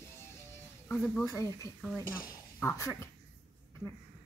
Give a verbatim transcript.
Oh, they're both A F K. Oh, wait, no. Oh, frick. Come here.